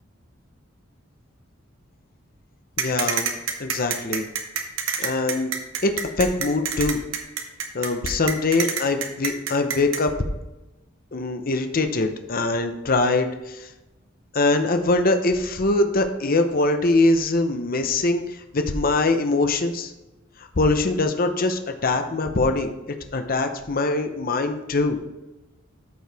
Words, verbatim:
Yeah, exactly. And it affect mood too. Um, someday I, w- I wake up um, irritated and tired, and I wonder if uh, the air quality is uh, messing with my emotions. Pollution does not just attack my body, it attacks my mind too.